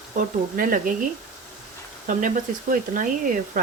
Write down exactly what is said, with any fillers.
और टूटने लगेगी। तो हमने बस इसको इतना ही फ्राई